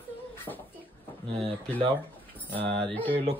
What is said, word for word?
পিলাও আর এটা হলো